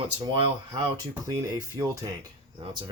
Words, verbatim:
Once in a while, how to clean a fuel tank. Now it's a